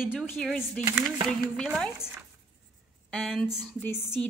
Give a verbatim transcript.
What they do here is they use the U V light and they see